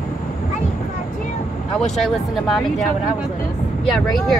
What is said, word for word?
I need car too. I wish I listened to Mom and Dad when I was little. Yeah, right here.